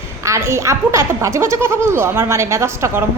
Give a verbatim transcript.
আর এই আপুটা এত বাজে বাজে কথা বললো, আমার মানে মেজাজটা গরম